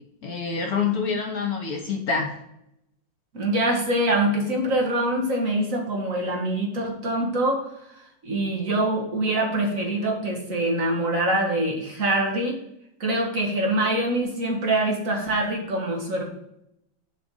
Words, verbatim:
Eh, Ron tuviera una noviecita. Ya sé, aunque siempre Ron se me hizo como el amiguito tonto y yo hubiera preferido que se enamorara de Harry. Creo que Hermione siempre ha visto a Harry como su hermano